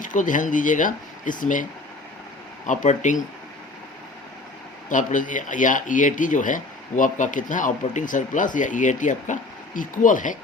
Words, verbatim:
इसको ध्यान दीजिएगा, इसमें ऑपरेटिंग या ई ए टी जो है वो आपका कितना है, ऑपरेटिंग सरप्लस या ई ए टी आपका इक्वल है